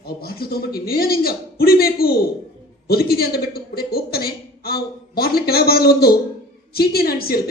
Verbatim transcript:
ಆ ಬಾಟ್ಲು ತಗೊಂಡ್ಬಿಟ್ಟು ಇನ್ನೇನು ಹಿಂಗ ಕುಡಿಬೇಕು ಬದುಕಿದೆ ಅಂತ ಬಿಟ್ಟು ಕುಡಿಯಕ್ಕೆ ಹೋಗ್ತಾನೆ. ಆ ಬಾಟ್ಲ ಕೆಳಭಾಗದಲ್ಲಿ ಒಂದು ಚೀಟಿನ ಅಂಟಿಸಿರುತ್ತೆ.